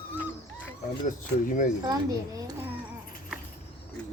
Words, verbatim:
Ben biraz söyleyeyim. Tamam diyelim.